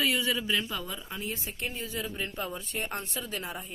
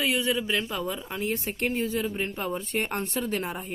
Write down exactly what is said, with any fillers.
Use your brain power आणि हे second use your brain पॉवरचे answer देणार आहे.